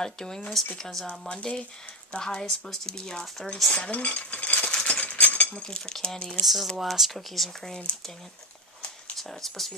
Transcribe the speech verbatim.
doing this because uh, Monday the high is supposed to be uh, thirty-seven. I'm looking for candy. This is the last cookies and cream. Dang it. So it's supposed to be